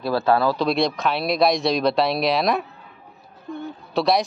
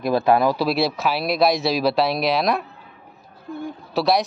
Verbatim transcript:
के बताना हो तो भी जब खाएंगे गाइस जब भी बताएंगे, है ना। तो गाइस